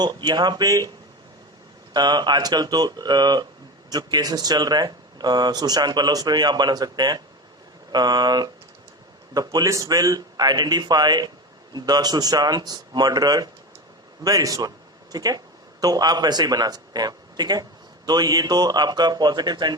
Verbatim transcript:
तो यहाँ पे आजकल तो जो केसेस चल रहा है सुशांत वाला, उसमें भी आप बना सकते हैं the police will identify the Sushant murderer very soon. ठीक है, तो आप वैसे ही बना सकते हैं। ठीक है, तो ये तो आपका पॉजिटिव सेंटेंस